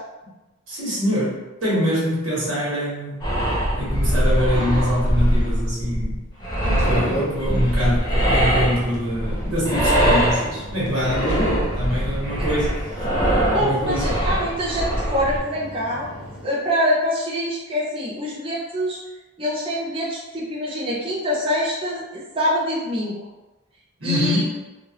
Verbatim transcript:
sim senhor, tenho mesmo de pensar em, em começar a ver aí umas alternativas assim, estou um bocado dentro de, desse tipo de experiências. Bem claro, também é uma coisa. Uma coisa. Mas há muita gente de fora que vem cá para, para assistir a isto, porque é assim, os bilhetes, eles têm bilhetes tipo, imagina, quinta, sexta, sábado e domingo. E